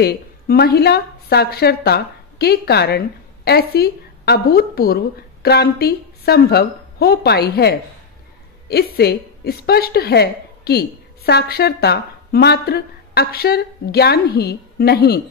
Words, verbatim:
महिला साक्षरता के कारण ऐसी अभूतपूर्व क्रांति संभव हो पाई है। इससे स्पष्ट है कि साक्षरता मात्र अक्षर ज्ञान ही नहीं